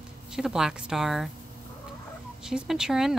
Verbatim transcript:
She's a black star. She's maturing